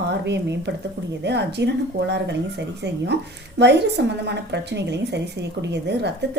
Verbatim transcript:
பார்வையை மேம்படுத்தக்கூடியது, அஜீரண கோளாறுகளையும் சரி செய்யும், வயிறு சம்பந்தமான பிரச்சனைகளையும் சரி செய்யக்கூடியது, ரத்தத்தில்